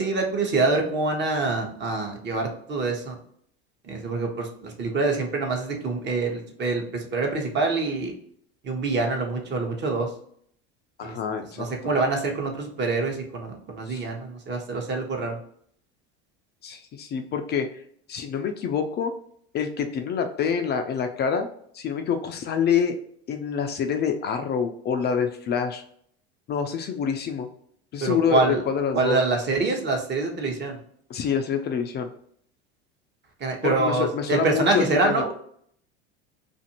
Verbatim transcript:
Sí, da curiosidad ver cómo van a a llevar todo eso. Este, porque, pues, las películas de siempre nomás es de que un el el superhéroe principal y y un villano, a lo mucho, a lo mucho dos. Este, Ajá, pues, no sé cómo exacto. lo van a hacer con otros superhéroes y con con más villanos, no sé, va a ser va a ser algo raro. Sí, sí, porque si no me equivoco, el que tiene la T en la, en la cara, si no me equivoco, sale en la serie de Arrow o la de Flash. No, estoy segurísimo. No estoy Pero, seguro de, de cuál de ¿cuál? las ¿Cuál de dos. las series? Las series de televisión. Sí, la serie de televisión. Caray, Porque me, su- pero me el suena mucho personaje el será, nombre. ¿no?